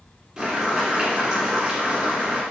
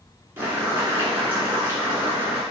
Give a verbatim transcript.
(no speech)